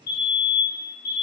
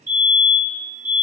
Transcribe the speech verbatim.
(no speech)